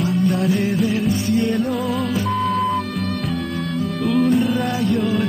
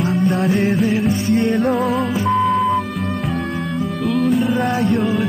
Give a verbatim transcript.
Mandaré del cielo un rayo